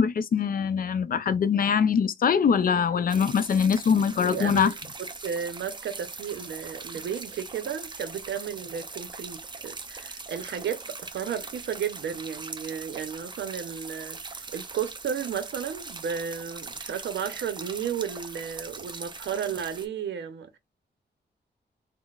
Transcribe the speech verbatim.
بحيث نبقى حددنا يعني الستايل، ولا ولا نروح مثلا للناس وهم يفرجونا؟ انا كنت ماسكه تسويق لبنت كده كانت بتعمل كونكريت، الحاجات اسعارها رخيصه جدا يعني يعني مثلا الكوستر مثلا مش عارفه ب عشرة جنيه، والمسخره اللي عليه